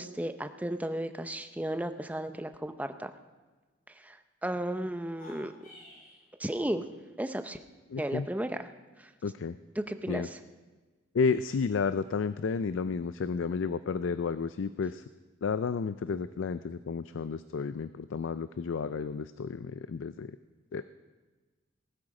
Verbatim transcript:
esté atento a mi ubicación a pesar de que la comparta. Um, sí, esa opción, okay. La primera. Okay. ¿Tú qué opinas? Eh, sí, la verdad también prevenir lo mismo. Si algún día me llego a perder o algo así, pues la verdad no me interesa que la gente sepa mucho dónde estoy. Me importa más lo que yo haga y dónde estoy me, en vez de, de